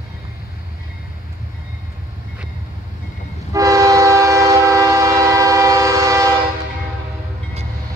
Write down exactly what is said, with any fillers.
(no speech)